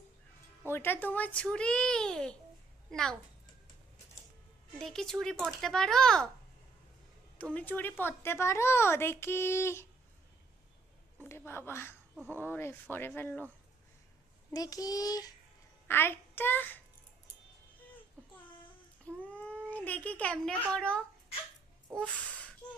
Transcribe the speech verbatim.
ওটা তোমার ছুরি, নাও দেখি ছুরি পড়তে পারো? তুমি ছুরি পড়তে পারো দেখি? ওরে বাবা, ওরে পড়ে ফেললো। দেখি আরেকটা, দেখি কেমনে পড়ো। উফ।